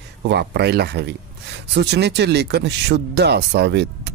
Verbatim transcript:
वापरायला हवी. सूचनेचे लेखन शुद्ध असावेत.